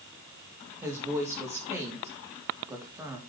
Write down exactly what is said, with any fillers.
His voice was faint but firm.